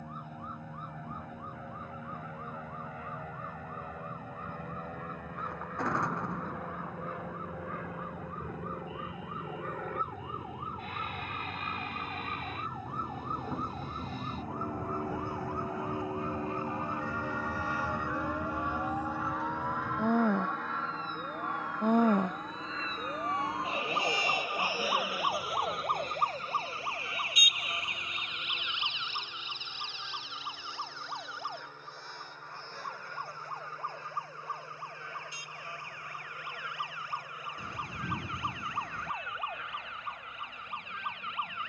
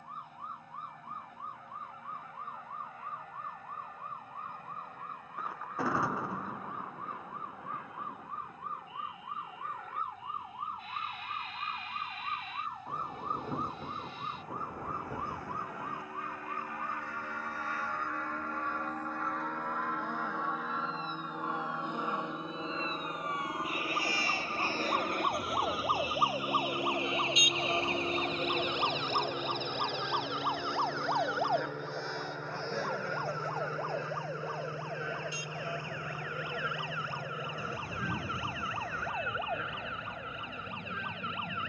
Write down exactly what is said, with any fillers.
(no speech)